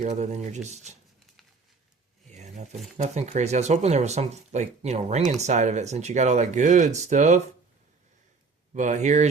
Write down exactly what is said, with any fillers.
other than you're just, yeah, nothing, nothing crazy. I was hoping there was some, like, you know, ring inside of it since you got all that good stuff. But here is